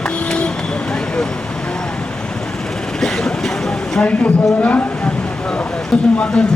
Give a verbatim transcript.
Thank you సోదరా.